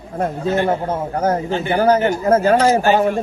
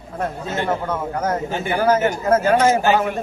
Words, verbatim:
விஜய் படம் ஜனநாயகன் ஜனநாயகன் படம் வந்து